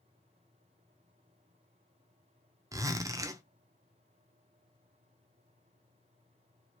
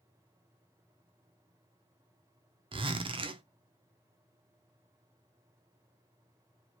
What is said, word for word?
(no speech)